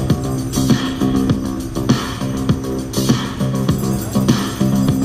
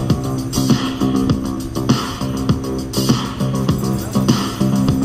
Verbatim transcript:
(no speech)